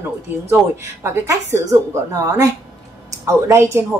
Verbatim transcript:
nổi tiếng rồi. Và cái cách sử dụng của nó này, ở đây trên hộp